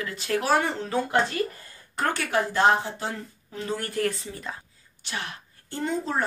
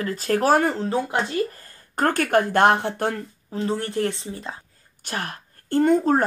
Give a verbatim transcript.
제거하는 운동까지 그렇게까지 나아갔던 운동이 되겠습니다. 자, 이모굴라